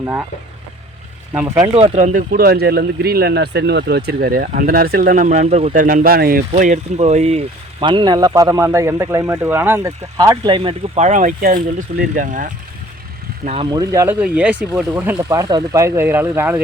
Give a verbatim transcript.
நம்ம ஃப்ரெண்டு ஒருத்தர் வந்து கூடுவாஞ்சேரியிலேருந்து க்ரீன்லேண்ட் நர்சரின்னு ஒருத்தர் வச்சுருக்காரு. அந்த நர்சரியில் தான் நம்ம நண்பர் கொடுத்தாரு. நண்பா நீ போய் எடுத்துன்னு போய் மண் நல்லா பதமாக இருந்தால் எந்த கிளைமேட்டுக்கு ஆனால் அந்த ஹாட் கிளைமேட்டுக்கு பழம் வைக்காதுன்னு சொல்லி சொல்லியிருக்காங்க. நான் முடிஞ்ச அளவுக்கு ஏசி போட்டு கூட இந்த பழத்தை வந்து பழக்க வைக்கிற அளவுக்கு நானும்